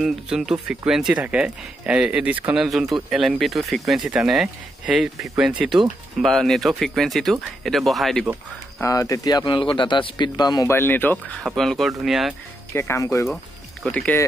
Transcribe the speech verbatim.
যোনটো ফ্ৰিকুৱেন্সি থাকে এই ডিস্কনৰ যোনটো এলএনপি টো ফ্ৰিকুৱেন্সি টানে সেই ফ্ৰিকুৱেন্সিটো বা নেটৱৰ্ক ফ্ৰিকুৱেন্সিটো এটা বঢ়াই দিব তেতিয়া আপোনালোকৰ ডাটা স্পীড বা মোবাইল নেটৱৰ্ক আপোনালোকৰ ধুনিয়াকৈ কাম কৰিব গতিকে